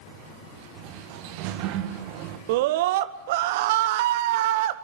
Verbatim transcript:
(no speech)